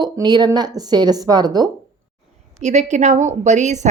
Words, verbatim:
ನೀರನ್ನು ಸೇರಿಸಬಾರ್ದು. ಇದಕ್ಕೆ ನಾವು ಬರೀ